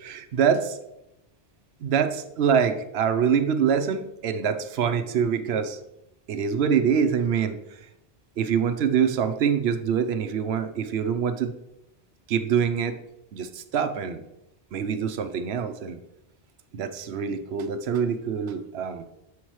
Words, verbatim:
That's that's like a really good lesson, and that's funny too because it is what it is. I mean, if you want to do something, just do it, and if you want, if you don't want to keep doing it, just stop and maybe do something else. And that's really cool. That's a really cool um,